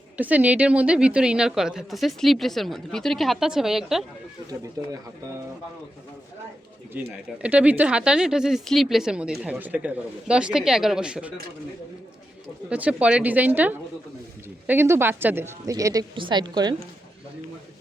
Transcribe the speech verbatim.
এটা নেটের মধ্যে ভিতরে ইনার করা থাকতেছে স্লিপলেসের মধ্যে। ভিতরে কি হাতা আছে ভাই একটা? এটা ভিতরে হাতা জি না, এটা এটা ভিতরে হাতা নেই, এটা হচ্ছে স্লিপলেসের মধ্যেই থাকবে। দশ থেকে এগারো বছর। হচ্ছে পরের ডিজাইনটা, জি এটা কিন্তু বাচ্চাদের। দেখি এটা একটু সাইড করেন,